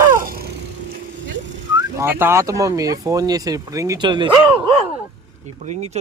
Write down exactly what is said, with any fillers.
ఆ తాత mummy phone చేసి ఇప్పుడు రింగ్ ఇచ్చి వదిలేసి ఇప్పుడు రింగ్ ఇచ్చి